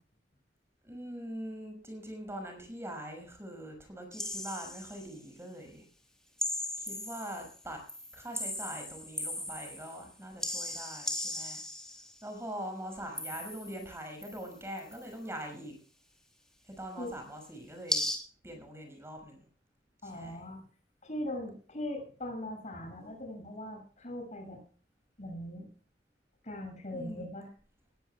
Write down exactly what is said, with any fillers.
อืมจริงๆตอนนั้นที่ย้ายคือธุรกิจที่บ้านไม่ค่อยดีก็เลยคิดว่าตัดค่าใช้จ่ายตรงนี้ลงไปก็น่าจะช่วยได้ใช่ไหมแล้วพอมสามย้ายไปโรงเรียนไทยก็โดนแกล้งก็เลยต้องย้ายอีกในตอนมสามมสี่ก็เลยเปลี่ยนโรงเรียนอีกรอบหนึ่งอ๋อใช่ที่โดนที่ตอนมสามอะน่าจะเป็นเพราะว่าเข้าไปแบบเหมือนกลางเทออืมมใช่ปะ